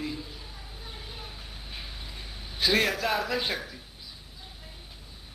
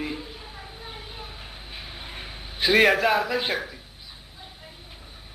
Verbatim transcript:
श्री याचा अर्थ शक्ती.